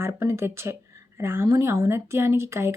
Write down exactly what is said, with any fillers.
మార్పుని తెచ్చాయి. రాముని ఔన్నత్యానికి కైక